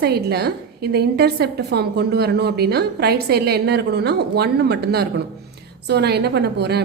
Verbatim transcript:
சைடில் இந்த intercept form கொண்டு வரணும் அப்படின்னா ரைட் சைடில் என்ன இருக்கணும்னா ஒன்று மட்டும்தான் இருக்கணும். ஸோ நான் என்ன பண்ண போகிறேன்